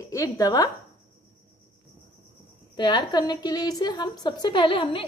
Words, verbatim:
एक दवा तैयार करने के लिए इसे हम सबसे पहले हमने